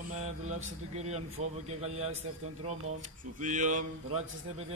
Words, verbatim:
Με δουλέψτε τον Κύριον φόβο και αγκαλιάστε αυτόν τον τρόμο. Σοφία. Πράξεστε, παιδιά.